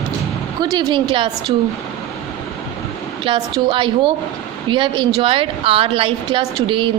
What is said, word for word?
Good evening, class two. Class two, I hope you have enjoyed our live class today in